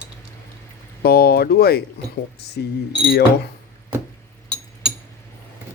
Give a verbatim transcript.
ต่อด้วยหกสี่เอียว